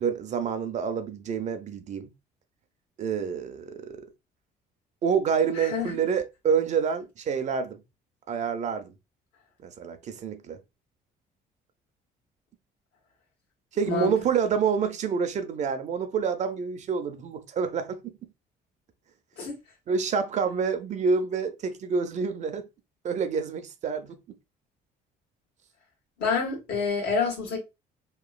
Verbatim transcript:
dön- zamanında alabileceğimi bildiğim. Ee, o gayrimenkulleri önceden şeylerdim. Ayarlardım. Mesela kesinlikle. Şey gibi Mantıklı. Monopoly adamı olmak için uğraşırdım yani. Monopoly adam gibi bir şey olurdum muhtemelen. Böyle şapkam ve bıyığım ve tekli gözlüğümle öyle gezmek isterdim. Ben e, Erasmus'a